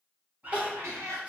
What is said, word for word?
(no speech)